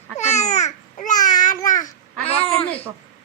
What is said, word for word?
అక్కడ